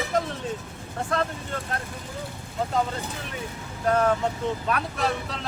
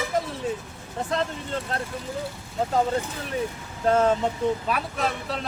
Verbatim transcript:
ಪ್ರಸಾದ ವಿನಿಯೋಗ ಕಾರ್ಯಕ್ರಮಗಳು ಮತ್ತು ಅವರ ಹೆಸರಲ್ಲಿ ಮತ್ತು ಪಾನಕ ವಿತರಣೆ